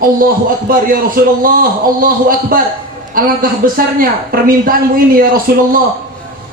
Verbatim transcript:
Allahu Akbar ya Rasulullah, Allahu Akbar. Alangkah besarnya permintaanmu ini ya Rasulullah.